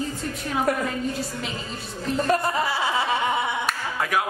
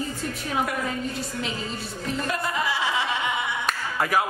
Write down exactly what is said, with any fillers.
YouTube channel, but then you just make it. You just be yourself. I got